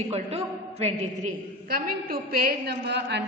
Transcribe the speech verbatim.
equal to twenty-three. Coming to page number